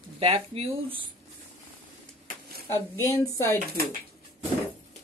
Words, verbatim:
back views, again side view.